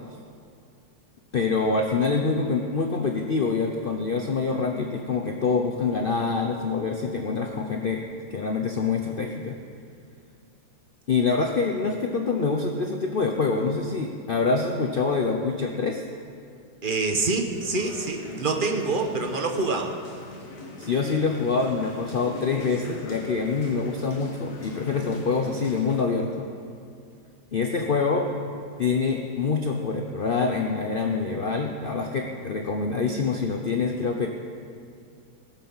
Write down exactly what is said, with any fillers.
Pero al final es muy, compe- muy competitivo, ya que cuando llegas a un mayor racket es como que todos buscan ganar, desenvolverse y te encuentras con gente que realmente son muy estratégicas. Y la verdad es que no es que tanto me gusta ese tipo de juegos. No sé si habrás escuchado de The Witcher tres. Eh, sí, sí, sí. Lo tengo, pero no lo he jugado. Si yo sí lo he jugado, me lo he pasado tres veces, ya que a mí me gusta mucho y prefiero estos juegos así de mundo abierto. Y este juego tiene mucho por explorar en la era medieval. La verdad es que recomendadísimo si lo tienes. Creo que